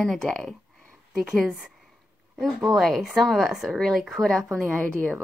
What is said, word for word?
in a day, because oh boy, some of us are really caught up on the idea of